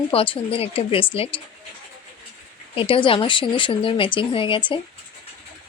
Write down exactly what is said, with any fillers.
পছন্দের একটা ব্রেসলেট, এটাও জামার সঙ্গে সুন্দর ম্যাচিং হয়ে গেছে।